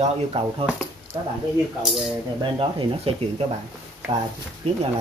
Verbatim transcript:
do yêu cầu thôi. Các bạn cứ yêu cầu về bên đó thì nó sẽ chuyển cho bạn. Và tiếp theo là